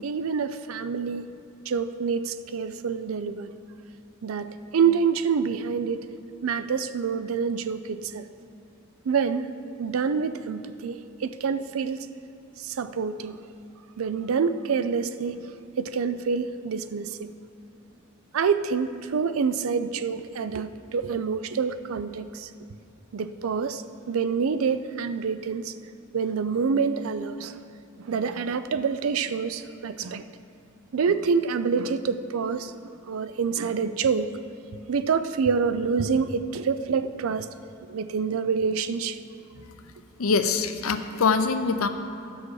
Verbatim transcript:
Even a family joke needs careful delivery. That intention behind it matters more than a joke itself. When done with empathy, it can feel supportive. When done carelessly, it can feel dismissive. I think true inside joke adapt to emotional context. They pause when needed and returns when the moment allows. That adaptability shows respect. Do you think ability to pause or inside a joke without fear of losing it reflect trust within the relationship? Yes, uh, pausing without